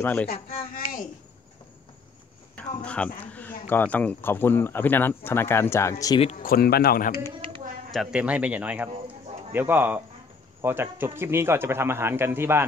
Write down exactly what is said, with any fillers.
มากเลยตัดผ้าให้ครับก็ต้องขอบคุณอภินันทนาการจากชีวิตคนบ้านนอกนะครับจัดเต็มให้เป็นอย่างน้อยครับเดี๋ยวก็พอจากจบคลิปนี้ก็จะไปทำอาหารกันที่บ้าน